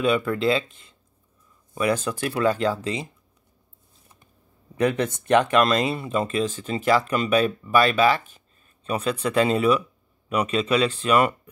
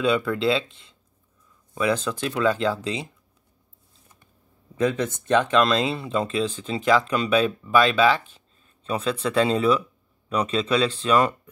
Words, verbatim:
Le Upper Deck. On va la sortir pour la regarder. Belle petite carte quand même. Donc, euh, c'est une carte comme buy buyback qu'ils ont faite cette année-là. Donc, euh, collection